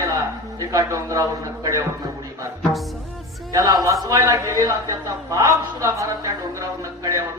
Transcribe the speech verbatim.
एका डोंगरावरनं कड्यावरनं उडी मारली. त्याला वाचवायला गेलेला त्याचा बाप सुद्धा महाराज त्या डोंगरावरनं कड्यावर